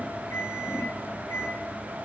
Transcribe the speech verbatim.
(no speech)